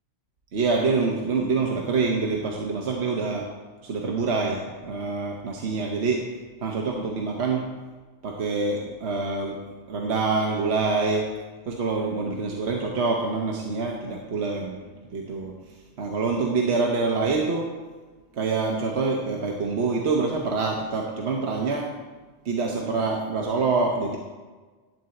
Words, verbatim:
Iya, dia memang dia dia memang sudah kering, jadi pas dimasak dia udah sudah terburai, eee, nasinya. Jadi sangat cocok untuk dimakan pakai, eee, rendang, gulai, terus kalau mau dibikin nasi goreng cocok karena nasinya tidak pulen, gitu. Nah, kalau untuk di daerah-daerah lain tuh kayak contoh kayak Payakumbuh itu berasanya perah tetap, cuman perahnya tidak seperah beras Solo, jadi